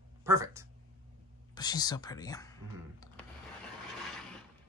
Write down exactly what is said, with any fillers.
Perfect. But she's so pretty. Mm-hmm.